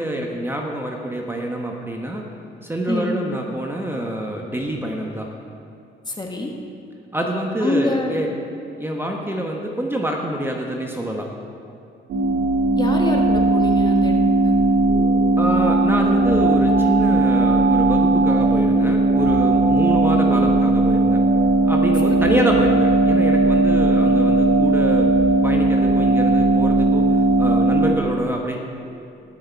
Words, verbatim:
எனக்கு ஞாபகம் வரக்கூடிய பயணம் அப்டின்னா, சென்ற ம். வருடம் நான் போன டெல்லி பயணம் தான். சரி. அது வந்து அங்க எ என் வாழ்க்கையில வந்து கொஞ்சம் மறக்க முடியாததுன்னே சொல்லலாம். யார் யார் கூட போனீங்க அந்த இடத்துக்கு? ஆ நான் அது வந்து ஒரு சின்ன ஒரு வகுப்புக்காக போயிருந்தேன். ஒரு மூணு மாத காலம்க்காக போயிருந்தேன். அப்டின்னும்போது சரி. தனியா தான் போயிருந்தேன். ஏன்னா எனக்கு வந்து அங்க வந்து கூட பயணிக்கிறதுக்கும், இங்கேருந்து போறதுக்கும் அ நண்பர்களோட அப்டி